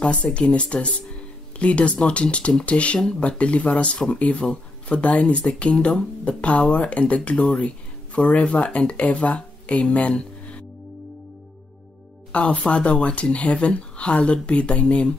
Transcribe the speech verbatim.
pass against us. Lead us not into temptation, but deliver us from evil. For thine is the kingdom, the power, and the glory, forever and ever. Amen. Our Father who art in heaven, hallowed be thy name.